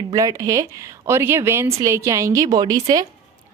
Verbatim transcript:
blood है और ये वेन्स लेके आएंगी बॉडी से